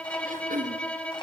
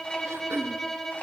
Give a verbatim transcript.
(no speech)